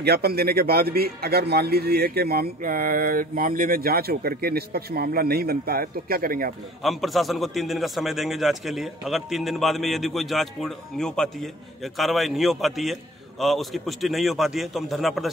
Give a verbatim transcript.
ज्ञापन देने के बाद भी अगर मान लीजिए कि माम, मामले में जांच होकर के निष्पक्ष मामला नहीं बनता है तो क्या करेंगे आप लोग? हम प्रशासन को तीन दिन का समय देंगे जांच के लिए। अगर तीन दिन बाद में यदि कोई जांच पूर्ण नहीं हो पाती है या कार्रवाई नहीं हो पाती है, उसकी पुष्टि नहीं हो पाती है तो हम धरना प्रदर्शन